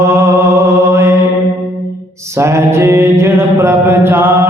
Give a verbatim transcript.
ਸਹਿਜ ਜਿਨ ਪ੍ਰਭ ਜਾਣ